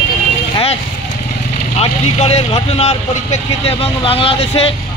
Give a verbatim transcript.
এক আরজি করের ঘটনার পরিপ্রেক্ষিতে এবং বাংলাদেশে